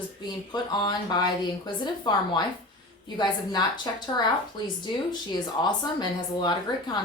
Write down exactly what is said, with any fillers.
being put on by the Inquisitive Farm Wife. If you guys have not checked her out, please do. She is awesome and has a lot of great content.